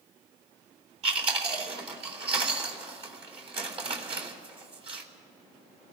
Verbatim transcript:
(no speech)